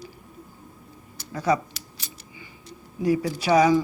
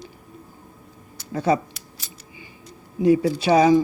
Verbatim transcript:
นะครับนี่เป็นช้าง